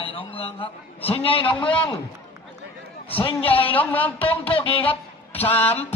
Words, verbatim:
หนองเมืองครับสิงห์ใหญ่หนองเมืองสิงห์ใหญ่หนองเมืองตรงโชคดีครับสาม